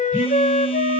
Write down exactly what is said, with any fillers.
(no speech)